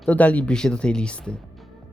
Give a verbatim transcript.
dodaliby się do tej listy.